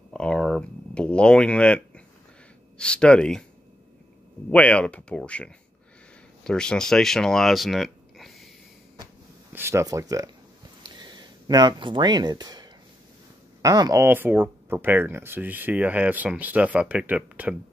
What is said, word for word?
are blowing that study way out of proportion. They're sensationalizing it, stuff like that. Now, granted, I'm all for preparedness. As you see, I have some stuff I picked up to